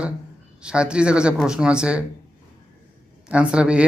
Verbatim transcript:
সাঁত্রিশের কাছে প্রশ্ন আছে, অ্যান্সার হবে এ